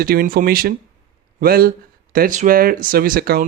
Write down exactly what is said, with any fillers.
information? Well, that's where service account